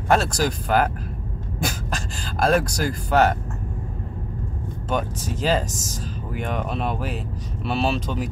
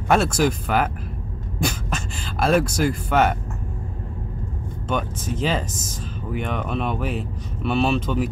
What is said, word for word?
I look so fat. I look so fat. But yes, we are on our way. My mom told me